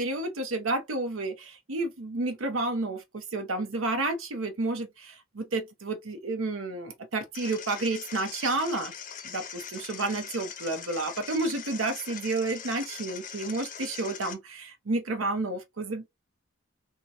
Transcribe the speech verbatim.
берет уже готовый и в микроволновку всё там заворачивает. Может вот этот вот, ль м, тортилью погреть сначала, допустим, чтобы она тёплая была, а потом уже туда все делает начинки. И может еще там в микроволновку за